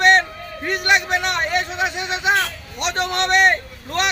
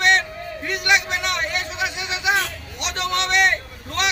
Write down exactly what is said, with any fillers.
Fridge লাগবে না, এই সোজা শেষ সোজা হজম হবে।